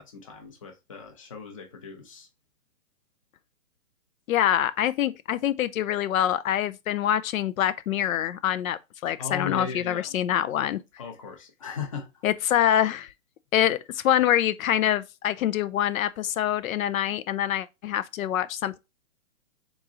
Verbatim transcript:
sometimes with the shows they produce. Yeah, I think I think they do really well. I've been watching Black Mirror on Netflix. Oh, I don't know yeah, if you've yeah. ever seen that one. Oh, of course. It's uh it's one where you kind of I can do one episode in a night and then I have to watch something